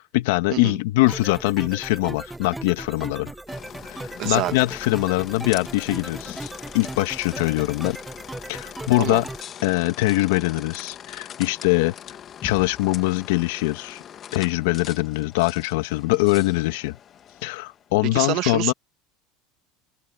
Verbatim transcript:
Bir tane il, bir sürü zaten bildiğimiz firma var. Nakliyat firmaları. Zaten. Nakliyat firmalarında bir yerde işe gireriz. İlk baş için söylüyorum ben. Burada e, tecrübe ediniriz. İşte çalışmamız gelişir. Tecrübeler ediniriz. Daha çok çalışırız. Burada öğreniriz işi. Ondan Peki sana sonra... Şunu...